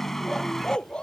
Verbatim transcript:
(no speech)